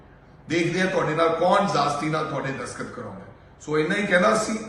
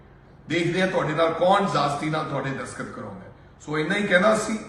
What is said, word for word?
ਦੇਖਦੇ ਆ ਤੁਹਾਡੇ ਨਾਲ ਕੌਣ ਜ਼ਾਸਤੀ ਨਾਲ ਤੁਹਾਡੇ ਦਸਤਖਤ ਕਰਾਉਂਦਾ। ਸੋ ਇੰਨਾ ਹੀ ਕਹਿਣਾ ਸੀ।